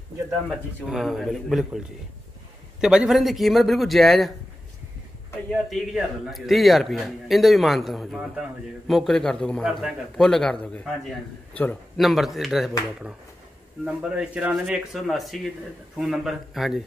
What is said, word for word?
ਜਿੱਦਾਂ ਮਰਜ਼ੀ ਚੋਣ ਹਾਂ ਬਿਲਕੁਲ ਜੀ। ਤੇ ਬਾਜੀ ਫਿਰ ਇਹਦੀ ਕੀਮਤ ਬਿਲਕੁਲ ਜਾਇਜ਼ ਯਾਰ तीस हज़ार ਲੈ ਲਾਂਗੇ तीस हज़ार ਰੁਪਿਆ ਇਹਦਾ ਵੀ ਮਾਨਤਾ ਹੋ ਜਾਏਗਾ ਮਾਨਤਾ ਹੋ ਜਾਏਗਾ ਮੌਕੇ ਤੇ ਕਰ ਦੋਗੇ ਮਾਨਤਾ ਫੁੱਲ ਕਰ ਦੋਗੇ ਹਾਂਜੀ ਹਾਂਜੀ। ਚਲੋ ਨੰਬਰ ਤੇ ਐਡਰੈਸ ਬੋਲੋ ਆਪਣਾ। ਨੰਬਰ चौरानवे एक सौ उनासी फोन नंबर हाँ जी